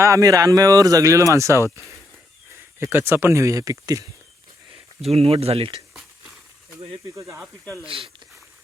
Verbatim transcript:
आम्ही रानमेव्यावर जगलेलो माणसं आहोत. हे कच्चा पण नेऊया, हे पिकतील, जून नोट झालीत. हे पिकाचा हा पिकाला लागेल.